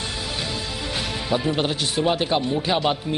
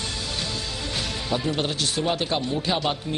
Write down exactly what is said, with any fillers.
बातमीपत्राची सुरुवात एका मोठ्या बातमी